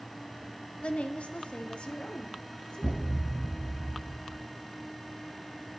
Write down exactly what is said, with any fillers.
The name was the same as your own, isn't it?